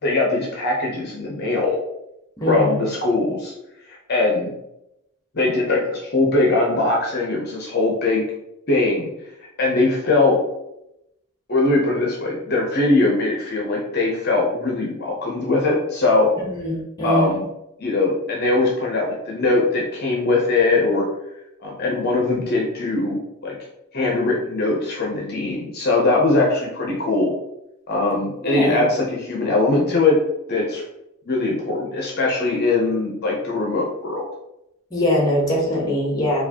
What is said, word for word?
they got these packages in the mail from mm. the schools, and they did like this whole big unboxing. It was this whole big thing, and they felt, or let me put it this way, their video made it feel like they felt really welcomed with it. So, mm-hmm. um, you know, and they always pointed out like the note that came with it, or, um, and one of them did do like handwritten notes from the dean. So that was actually pretty cool. Um, and it adds like a human element to it that's really important, especially in like the remote world. Yeah, no, definitely. Yeah.